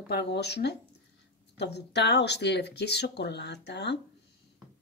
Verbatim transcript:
παγώσουν. Τα βουτάω στη λευκή σοκολάτα.